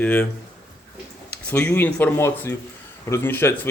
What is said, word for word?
свою інформацію, розміщати свої